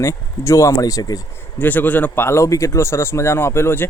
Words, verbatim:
જોવા મળી શકે છે। જોઈ શકો છો અને પાલવ બી કેટલો સરસ મજાનો આપેલો છે।